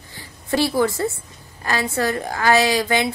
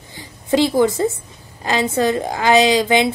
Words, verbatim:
free courses. And sir, I went